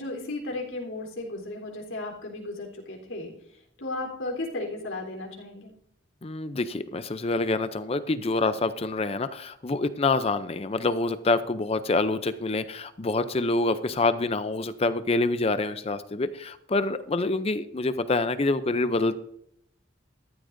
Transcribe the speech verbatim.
जो इसी तरह के मोड़ से गुज़रे हों, जैसे आप कभी गुज़र चुके थे, तो आप किस तरह की सलाह देना चाहेंगे? उम, देखिए, मैं सबसे पहले कहना चाहूँगा कि जो रास्ता आप चुन रहे हैं ना, वो इतना आसान नहीं है। मतलब हो सकता है आपको बहुत से आलोचक मिलें, बहुत से लोग आपके साथ भी ना हों, हो सकता है आप अकेले भी जा रहे हो इस रास्ते पे। पर मतलब क्योंकि मुझे पता है ना कि जब करियर बदल